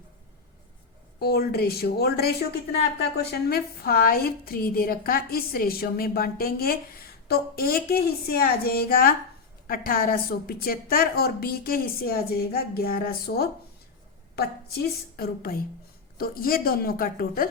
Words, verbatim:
Old ratio, old ratio कितना आपका question में फाइव थ्री दे रखा, इस रेशियो में बांटेंगे तो ए के हिस्से आ जाएगा अठारह सौ पिचहत्तर और बी के हिस्से आ जाएगा ग्यारह सौ पच्चीस रुपए। तो ये दोनों का टोटल